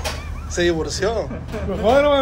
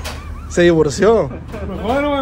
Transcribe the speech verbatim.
Se divorció.